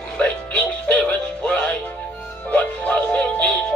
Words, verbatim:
Making spirits bright. What fun it is